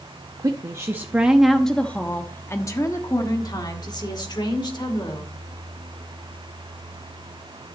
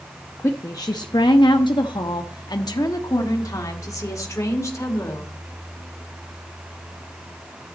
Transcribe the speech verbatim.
Quickly she sprang out into the hall and turned the corner in time to see a strange tableau.